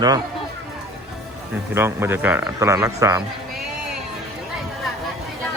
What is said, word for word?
เนาะนี่พี่น้องบรรยากาศตลาดหลักสาม